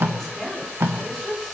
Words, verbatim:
It's scary. It's just